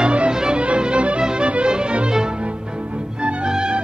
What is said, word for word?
(no speech)